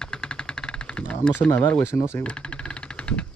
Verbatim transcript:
No, no sé nadar, güey, si no sé, güey.